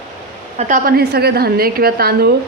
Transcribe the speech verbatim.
आता आपण हे सगळे धान्य किंवा तांदूळ